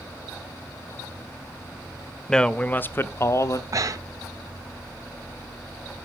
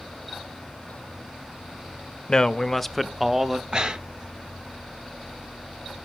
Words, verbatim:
No, we must put all the...